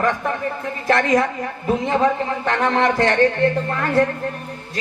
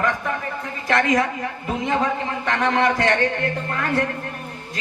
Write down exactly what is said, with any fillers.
रास्ता में एक बिचारी है दुनिया भर के मन ताना मार थे अरे ये तो पांच